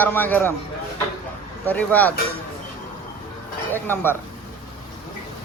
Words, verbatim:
गरमा गरम तरी भात एक नंबर.